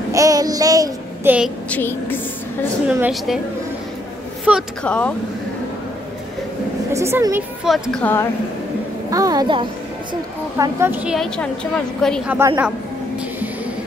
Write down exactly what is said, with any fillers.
Electrics, așa se numește. Food car. Asta s-a numit food car. Ah, da. Sunt cu pantofi și aici am ceva jucării, habar n-am.